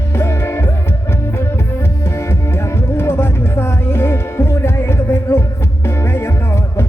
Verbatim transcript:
อยากรู้ว่าบ้านอยู่ไสผู้ใดก็เป็นลูกแม่ยังนอนบน